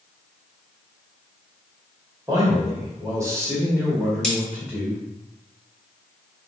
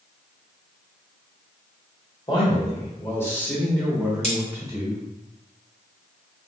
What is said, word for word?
Finally, while sitting there wondering what to do